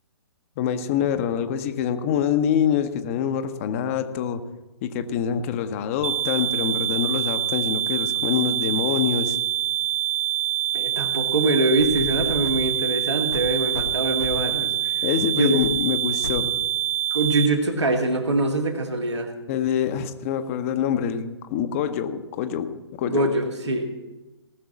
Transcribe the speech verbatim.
Promise Neverland, algo así, que son como unos niños que están en un orfanato y que piensan que los adoptan, pero en verdad no los adoptan, sino que los comen unos demonios. Eh, tampoco me lo he visto y suena también muy interesante, ve, me falta verme varios. Ese pues Yo me gustó. con Jujutsu Kaisen, ¿lo conoces de casualidad? El de, ah, es que no me acuerdo el nombre, el Gojo, Gojo, Gojo. Gojo, sí.